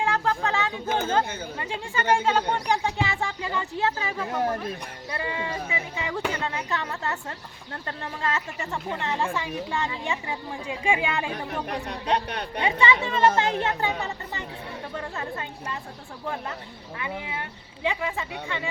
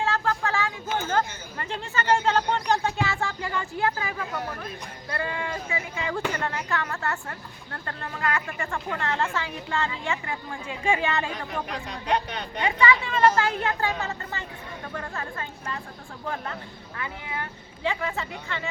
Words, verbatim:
बाप्पाला आम्ही बोललो, म्हणजे मी सकाळी त्याला फोन केला की आज आपल्या गावची यात्रा आहे बाप्पा म्हणून, तर त्यांनी काय उचलला नाही, कामात असं. नंतर ना मग आता त्याचा फोन आला, सांगितलं आम्ही यात्रेत म्हणजे घरी आलं इथं कोकणमध्ये. तर चालते मला ताई यात्रा आहे, मला तर माहितीच नव्हतं, बरं झालं सांगितलं, असं तसं बोलला. आणि लेकरांसाठी खाण्या